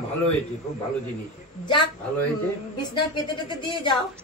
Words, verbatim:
ভালো হয়েছে, খুব ভালো জিনিস। যাক, ভালো হয়েছে। বিছনার পেতে টেতে দিয়ে যাও।